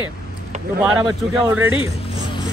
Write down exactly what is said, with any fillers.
तो बारह बज चुके हैं ऑलरेडी।